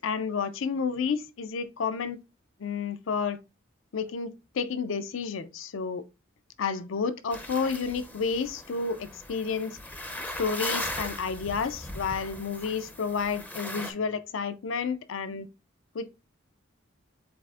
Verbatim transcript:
and watching movies is a common mm, for making taking decisions. So as both offer unique ways to experience stories and ideas, while movies provide a visual excitement and quick